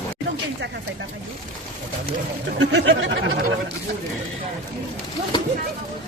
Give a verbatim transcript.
ไม่ต้องเกรงใจค่ะใส่ตามอายุ